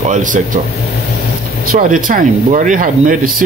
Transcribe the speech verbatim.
oil sector. So at the time, Buhari had made the